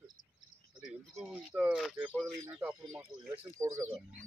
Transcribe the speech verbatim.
అంటే ఎందుకు ఇంత చెప్పగలిగిందంటే అప్పుడు మాకు ఎలక్షన్ కోడ్ కదా